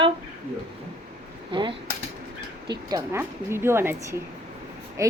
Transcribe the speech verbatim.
হ্যাঁ টিকটক না ভিডিও বানাচ্ছি এই